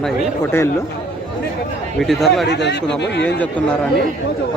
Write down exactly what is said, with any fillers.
ఉన్నాయి పొటేళ్ళు. వీటి ధరలు అడిగి తెలుసుకుందాము ఏం చెప్తున్నారని.